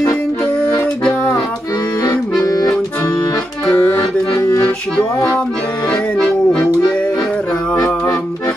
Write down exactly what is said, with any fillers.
Dea fi munții, când nici, Doamne, nu eram.